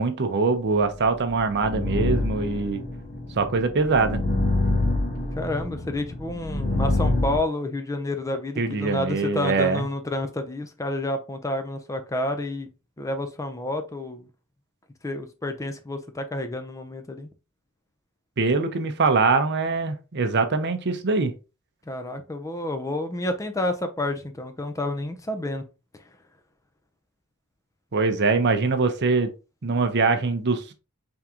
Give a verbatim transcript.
muito roubo, assalto à mão armada mesmo e só coisa pesada. Caramba, seria tipo um, uma São Paulo, Rio de Janeiro da vida, Rio que de do nada você Janeiro, tá andando é. no, no trânsito ali, os caras já apontam a arma na sua cara e levam a sua moto, ou você- os pertences que você tá carregando no momento ali. Pelo que me falaram, é exatamente isso daí. Caraca, eu vou, eu vou me atentar a essa parte então, que eu não tava nem sabendo. Pois é, imagina você numa viagem dos